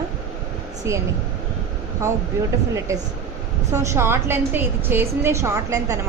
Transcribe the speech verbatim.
See any how beautiful it is. So short length, ఇది చేసిందే short length అన్నమాట.